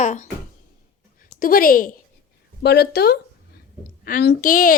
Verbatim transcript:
দুবারে বলো তো আঙ্কেল